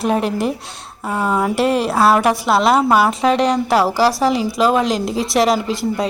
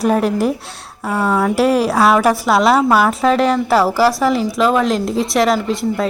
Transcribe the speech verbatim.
మాట్లాడింది. అంటే ఆవిడ అసలు అలా మాట్లాడేంత అవకాశాలు ఇంట్లో వాళ్ళు ఎందుకు ఇచ్చారు అనిపించింది. బయట